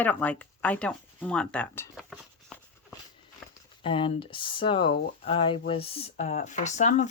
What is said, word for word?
I don't like, I don't want that. And so I was, uh, for some of